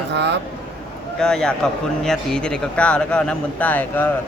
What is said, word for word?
ครับก็อยากขอบคุณเฮียตีเด็กเก้าแล้วก็น้ำมนต์ใต้ก็